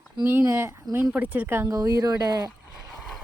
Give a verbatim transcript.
மீன் மீன் பிடிச்சிருக்காங்க உயிரோட.